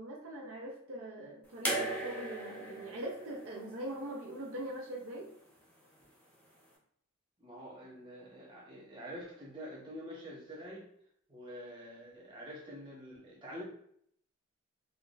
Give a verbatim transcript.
مثلا عرفت طريقه الشغل، يعني عرفت زي ما هما بيقولوا الدنيا ماشيه ازاي. ما هو ال- عرفت الد- الدنيا ماشيه ازاي، وعرفت ان ال- اتعلمت